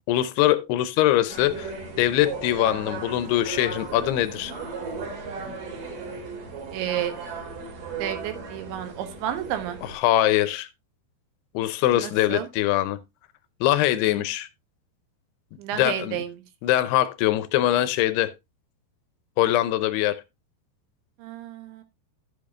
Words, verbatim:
Uluslar, Uluslararası Devlet Divanı'nın bulunduğu şehrin adı nedir? Ee, Devlet Divanı Osmanlı'da mı? Hayır. Uluslararası Nasıl? Devlet Divanı. Lahey'deymiş. Den, Lahey'deymiş. Den Haag diyor. Muhtemelen şeyde. Hollanda'da bir yer. Ha,